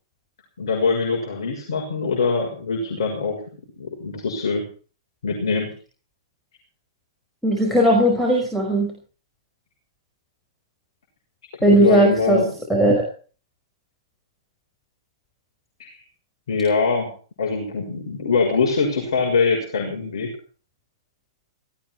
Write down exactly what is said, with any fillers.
Und dann wollen wir nur Paris machen oder willst du dann auch Brüssel mitnehmen? Wir können auch nur Paris machen. Wenn du Ja, sagst, aber dass, äh, ja, also über Brüssel zu fahren wäre jetzt kein Umweg.